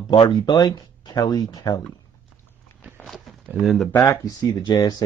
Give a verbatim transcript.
Barbie blank, Kelly Kelly. And then in the back you see the J S A